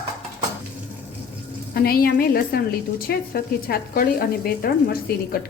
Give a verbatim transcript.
અને અહીંયા મેં લસણ લીધું છે, સખી છાતકળી અને બે ત્રણ મરચીની કટકી.